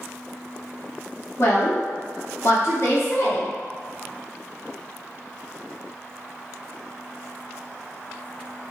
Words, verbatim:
Well, what did they say?